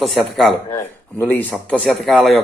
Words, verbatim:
సప్త శతకాలు. అందులో ఈ సప్త శతకాల యొక్క